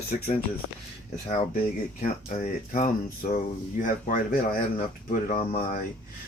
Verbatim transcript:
Six inches is how big it, it comes, so you have quite a bit. I had enough to put it on my